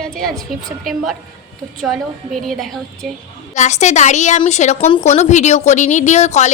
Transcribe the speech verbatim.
আছে আজ fifth September. তো চলো বেরিয়ে দেখা হচ্ছে। রাস্তায় দাঁড়িয়ে আমি সেরকম কোনো ভিডিও করিনি, দিয়ে কলেজ